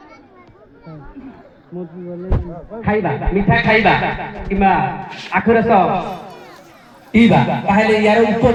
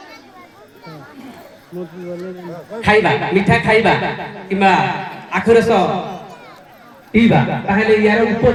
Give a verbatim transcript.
खाइबा मिठा खाइबा किबा आखु रस पीबा ताहले यार